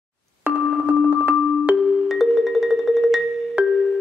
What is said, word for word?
(no speech)